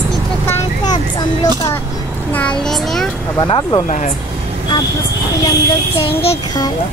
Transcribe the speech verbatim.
इसी प्रकार से अब हम लोग नाल ले लें। अब अनार लोना है। अब फिर हम लोग जाएंगे घर।